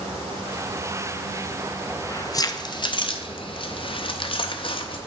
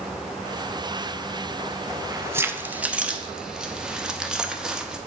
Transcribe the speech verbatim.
(no speech)